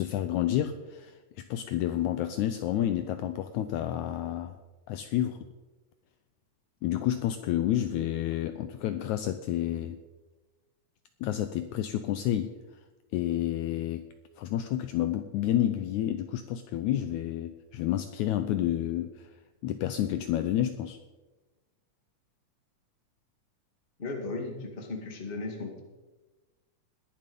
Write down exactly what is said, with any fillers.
se faire grandir. Et je pense que le développement personnel, c'est vraiment une étape importante à, à suivre. Et du coup, je pense que oui, je vais, en tout cas, grâce à tes, grâce à tes précieux conseils, et franchement, je trouve que tu m'as beaucoup bien aiguillé. Et du coup, je pense que oui, je vais, je vais m'inspirer un peu de, des personnes que tu m'as données, je pense. Ouais, bah oui, les personnes que je t'ai données sont,